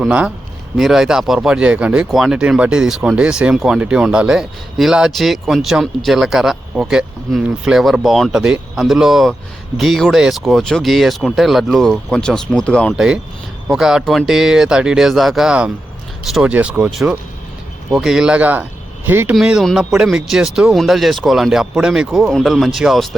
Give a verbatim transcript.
మీరు అయితే ఆ పొరపాటు చేయకండి, క్వాంటిటీని బట్టి తీసుకోండి, సేమ్ క్వాంటిటీ ఉండాలి. ఇలాచి కొంచెం జీలకర్ర ఓకే ఫ్లేవర్ బాగుంటుంది. అందులో గీ కూడా వేసుకోవచ్చు, గీ వేసుకుంటే లడ్లు కొంచెం స్మూత్గా ఉంటాయి. ఒక ట్వంటీ థర్టీ డేస్ దాకా స్టోర్ చేసుకోవచ్చు. ఓకే, ఇలాగా హీట్ మీద ఉన్నప్పుడే మిక్స్ చేస్తూ ఉండలు చేసుకోవాలండి, అప్పుడే మీకు ఉండలు మంచిగా వస్తాయి.